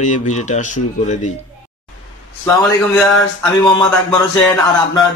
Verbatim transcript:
ये ভিডিওটা শুরু করে দেই। আসসালামু আলাইকুম ভিউয়ার্স, আমি মোহাম্মদ আকবর হোসেন আর আপনারা